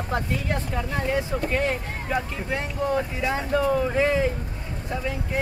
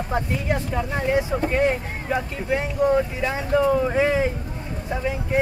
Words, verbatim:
Patillas, carnal, eso que yo aquí vengo tirando, hey, ¿saben qué?